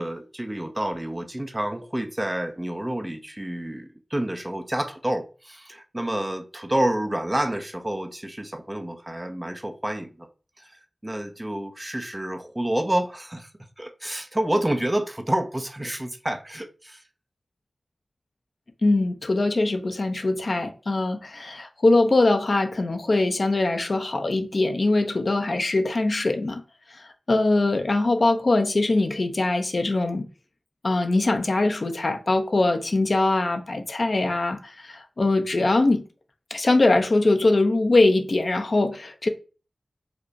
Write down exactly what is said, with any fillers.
呃，这个有道理。我经常会在牛肉里去炖的时候加土豆，那么土豆软烂的时候，其实小朋友们还蛮受欢迎的。那就试试胡萝卜？但我总觉得土豆不算蔬菜。嗯，土豆确实不算蔬菜。呃，胡萝卜的话可能会相对来说好一点，因为土豆还是碳水嘛。呃，然后包括其实你可以加一些这种，呃，你想加的蔬菜，包括青椒啊、白菜呀，呃，只要你相对来说就做得入味一点，然后